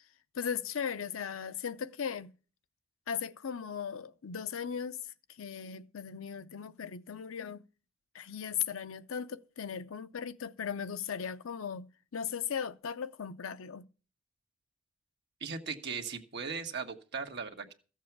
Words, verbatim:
Pues es chévere, o sea, siento que hace como dos años que pues mi último perrito murió. Y extraño tanto tener como un perrito, pero me gustaría como, no sé si adoptarlo o comprarlo. Fíjate que si puedes adoptar, la verdad